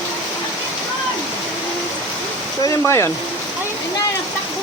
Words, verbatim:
So, yun ba yun?